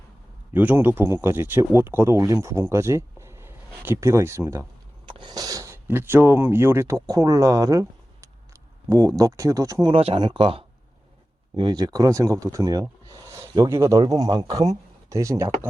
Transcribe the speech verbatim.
요 정도 부분까지, 제 옷 걷어 올린 부분까지 깊이가 있습니다. 일 점 이오 리터 콜라를 뭐 넣기에도 충분하지 않을까, 이제 그런 생각도 드네요. 여기가 넓은 만큼 대신 약간